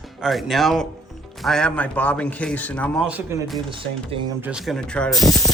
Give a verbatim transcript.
All right, now I have my bobbin case, and I'm also gonna do the same thing. I'm just gonna try to